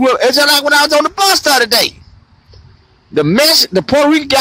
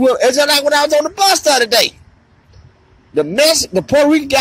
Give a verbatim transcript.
Well, it's like when I was on the bus the other day. The mess, the Puerto Rican guy